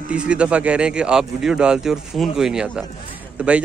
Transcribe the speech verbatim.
तीसरी दफ़ा कह रहे हैं कि आप वीडियो डालते हो और फ़ोन कोई नहीं आता। तो भाई